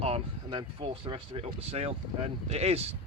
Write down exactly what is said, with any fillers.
on and then force the rest of it up the seal, and it is